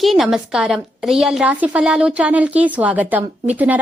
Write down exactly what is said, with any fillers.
అందరికీ నమస్కారం. రియల్ రాశి ఫలాలు ఛానల్ కి స్వాగతం. మిథున